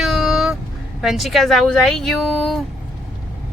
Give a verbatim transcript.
વંશિકા જાવું આવી ગયું.